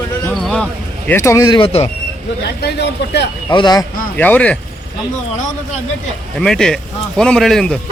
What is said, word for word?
ಎಷ್ಟು ಬಂದಿದ್ರಿ ಇವತ್ತು? ಹೌದಾ? ಯಾವ್ರಿ? M I T. Phone number ಹೇಳಿ ನಿಮ್ದು.